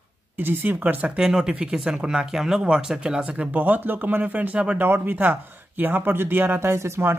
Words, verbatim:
Receive कर सकते हैं नोटिफिकेशन को, ना कि हम लोग व्हाट्सएप चला सकते हैं। बहुत लोग का मन में फ्रेंड्स यहाँ पर डाउट भी था कि यहाँ पर जो दिया रहता है इस स्मार्ट